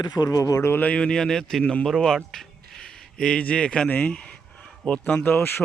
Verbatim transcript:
পূর্ব বড়ুলা ইউনিয়নের তিন নম্বর ওয়ার্ড। এই যে এখানে অত্যন্ত